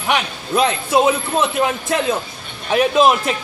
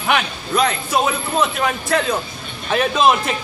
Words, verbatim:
hand. Right, so when you come out here and tell you, and you don't take